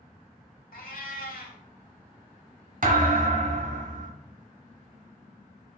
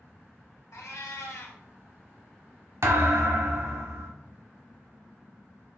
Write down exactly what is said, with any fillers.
(no speech)